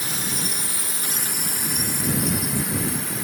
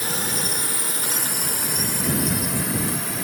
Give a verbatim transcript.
(no speech)